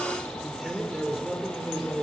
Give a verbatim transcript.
Lieutenant, there was nothing in his